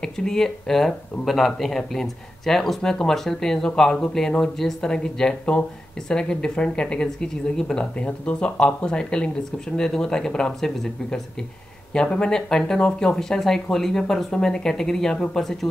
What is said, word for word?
Actually ये app बनाते हैं प्लेन्स, चाहे उसमें कमर्शियल प्लेन्स हो, कार्गो प्लेन हो, जिस तरह की जेट हो, इस तरह के डिफरेंट कैटेगरीज की चीज़ें की बनाते हैं। तो दोस्तों आपको साइट का लिंक डिस्क्रिप्शन में दे दूँगा ताकि आप आराम से विजिट भी कर सके। यहाँ पे मैंने एंटोनॉफ की ऑफिशियल साइट खोली हुई है, पर उसमें मैंने कैटेगरी यहाँ पे ऊपर से चूज